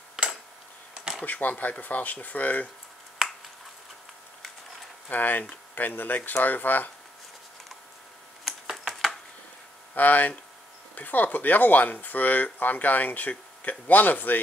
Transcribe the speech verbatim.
push one paper fastener through and bend the legs over. And before I put the other one through, I'm going to get one of the